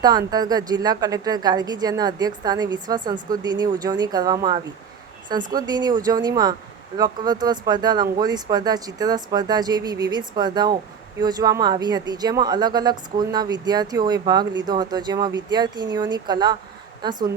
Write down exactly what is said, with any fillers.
અંતર્ગત જિલ્લા કલેક્ટર ગાર્ગીજનના અધ્યક્ષસ્થાને વિશ્વ સંસ્કૃત દિનની ઉજવણી કરવામાં આવી. સંસ્કૃત દિનની ઉજવણીમાં વક્તૃત્વ સ્પર્ધા, રંગોળી સ્પર્ધા, ચિત્ર સ્પર્ધા જેવી વિવિધ સ્પર્ધાઓ યોજવામાં આવી હતી, જેમાં અલગ અલગ સ્કૂલના વિદ્યાર્થીઓએ ભાગ લીધો હતો. જેમાં વિદ્યાર્થીનીઓની કલાના સુંદર